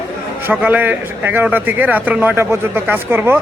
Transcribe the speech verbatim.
সকালে এগারোটা থেকে রাত্র নয়টা পর্যন্ত কাজ করব।